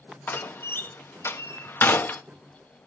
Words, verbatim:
(no speech)